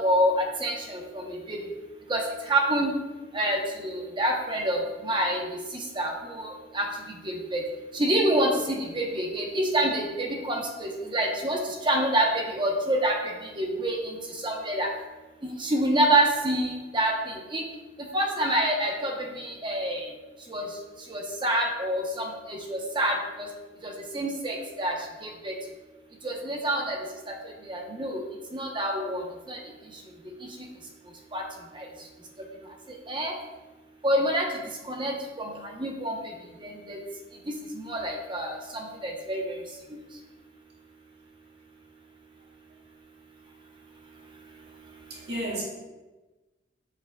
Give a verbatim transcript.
for attention from a baby, because it happened uh, to that friend of mine, the sister who actually gave birth. She didn't even want to see the baby again. Each time the baby comes close, it's like she wants to strangle that baby or throw that baby away into somewhere that she will never see that thing. If the first time I, I thought maybe uh, she was she was sad or something, she was sad because it was the same sex that she gave birth to. It was later on that the sister told me that no, it's not that one, it's not the issue. The issue is postpartum that is disturbing her. I said, eh? For a mother to disconnect from her newborn baby, then this is more like uh, something that is very, very serious. Yes.